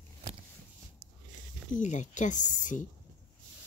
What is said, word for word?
Il a cassé